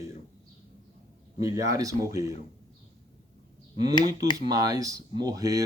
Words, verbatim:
Milhares morreram. Muitos mais morreram